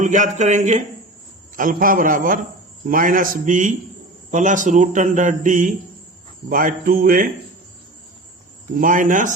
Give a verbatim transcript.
ज्ञात करेंगे अल्फा बराबर minus B plus root under D by two A minus